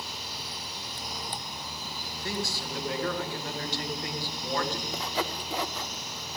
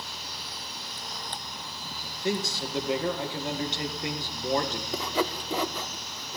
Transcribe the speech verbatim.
Thinks, and the better I can undertake things more deeply.